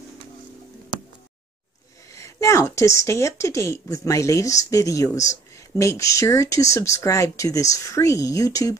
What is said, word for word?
Now, to stay up to date with my latest videos, make sure to subscribe to this free YouTube